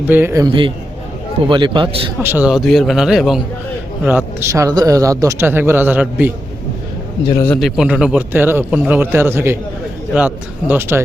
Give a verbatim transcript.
MV Pubali পাঁচ আসা যাওয়া দুইয়ের ব্যানারে এবং রাত সাড়ে রাত দশটায় থাকবে রাজারহাট বি। জেনারেশনটি পনেরো নম্বর তেরো পনেরো নম্বর তেরো থেকে রাত দশটায়